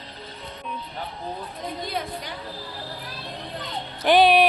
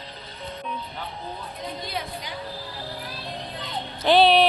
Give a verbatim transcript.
Tapos, eh.